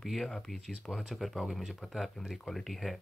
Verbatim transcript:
भी है, आप ये चीज़ बहुत अच्छा कर पाओगे, मुझे पता है आपके अंदर ये क्वालिटी है।